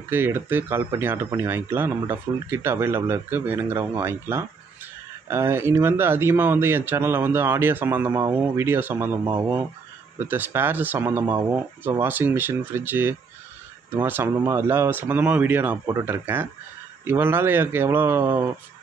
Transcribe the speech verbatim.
எடுத்து கால் பண்ணி ஆர்டர் பண்ணி வாங்கிக்கலாம். நம்மள்ட்ட ஃபுல் கிட் அவைலபிள் இருக்குது, வேணுங்கிறவங்க வாங்கிக்கலாம். இனி வந்து அதிகமாக வந்து என் சேனலில் வந்து audio சம்மந்தமாகவும் video சம்மந்தமாகவும் with sparse சம்மந்தமாகவும் so washing machine fridge இது மாதிரி சம்மந்தமாக எல்லா சம்மந்தமாக வீடியோ நான் போட்டுட்ருக்கேன். இவ்வளோ நாள் எனக்கு எவ்வளோ